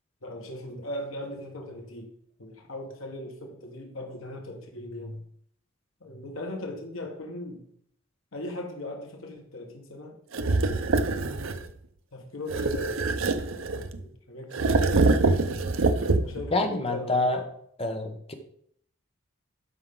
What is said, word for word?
لا انا شايف ان قبل قبل تلاتة وتلاتين، يعني حاول تخلي الخطه دي قبل تلاتة وتلاتين يعني. من تلاتة وتلاتين دي هتكون اي حد بيعدي فتره ال تلاتين سنه تفكيره حاجات كتير. شايف يعني ما انت آه، ك-